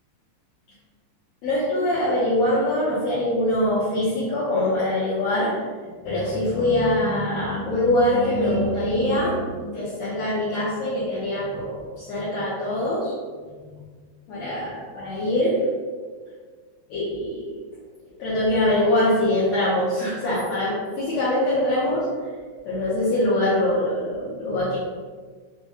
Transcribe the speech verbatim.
No estuve averiguando, no fui a ninguno físico como para averiguar, pero sí fui a un lugar que me gustaría, que es cerca de mi casa y que quedaría como cerca a todos para, para ir. Y, pero tengo que ir a averiguar si entramos. O sea, para, físicamente entramos, pero no sé si el lugar lo, lo, lo, lo va a querer.